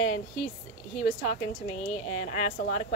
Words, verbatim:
And he's, he was talking to me, and I asked a lot of questions.